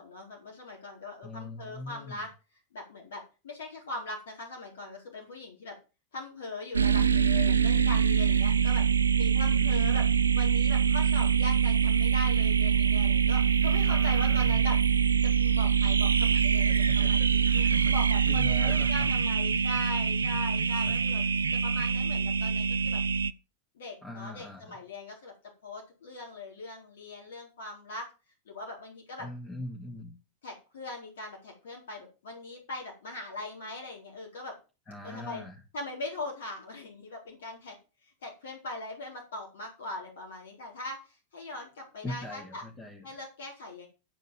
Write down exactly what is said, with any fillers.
เนาะ แบบว่าสมัยก่อนก็แบบ เออ อืพร่ำเพ้อความรัก ม แบบเหมือนแบบ ไม่ใช่แค่ความรักนะคะ สมัยก่อนก็คือเป็นผู้หญิงที่แบบพร่ำเพ้ออยู่ระดับหนึ่งเลย เรื่องการเรียน อย่างเงี้ย ก็แบบมีพร่ำเพ้อแบบวันนี้แบบข้อสอบยากจังทำไม่ได้เลยเดือนนี้แน่เลย ก็ ก็ไม่เข้าใจว่าตอนนั้นแบบจะพิมพ์บอกใคร บอกทำไม อะไรอย่างเงี้ย ประมาณนี้ บอกแบบคนนู้นคนนี้ว่าทำไม ใช่ ๆ ๆ ก็คือแบบจะประมาณนั้น เหมือนแบบตอนนั้นก็คือแบบเด็กอเนาะ เด็กสา มัๆ ๆ ยเรียนก็คือแบบจะโพสต์ทุกเรื่องเลย เรื่องเรียน เรื่องความรัก หรือว่าแบบบางทีก็แอบืบ ม ๆ ๆ แท็กเพื่อน มีการแบบแท็กเพื่อนไปแบบวันนี้ไปแบบมหาลัยไหม อะไรอย่างเงี้ย เออ ก็แบบ อเออ ทำไม า ทำไมไม่โทรถาม อะไรอย่างงี้ แบบเป็นการแท็ก แท็กเพื่อนไปแล้วให้เพื่อนมาตอบมากกว่า อะไรประมาณนี้ แต่ถ้าให้ย้อนกลับไปเข้าได้ ใจถ้าจะ เข้าใจ ให้เลือกแก้ไขยัง